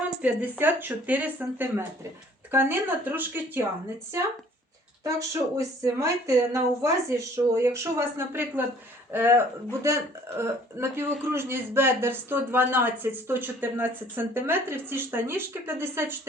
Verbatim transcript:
п'ятдесят чотири сантиметри. Тканина трошки тягнеться. Так що ось майте на увазі, що якщо у вас, наприклад, буде напівокружність бедер сто дванадцять - сто чотирнадцять сантиметрів, ці штанішки п'ятдесят чотири